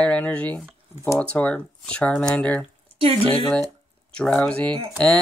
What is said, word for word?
Fire Energy, Voltorb, Charmander, Diglett, Drowsy, and